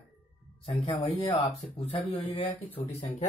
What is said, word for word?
संख्या वही है, आपसे पूछा भी वही गया कि छोटी संख्या